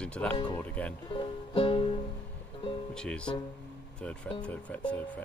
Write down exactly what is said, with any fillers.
into that chord again, which is third fret, third fret, third fret.